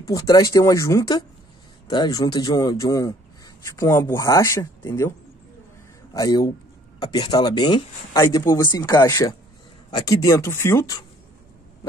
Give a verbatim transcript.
Por trás tem uma junta, tá? Junta de um, de um tipo uma borracha, entendeu? Aí eu apertar ela bem. Aí depois você encaixa aqui dentro o filtro.